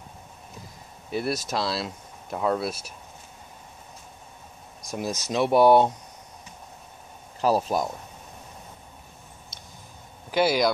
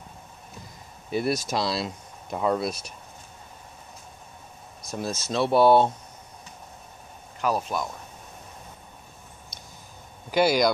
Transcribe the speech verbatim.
It is time to harvest some of this snowball cauliflower. Okay, I've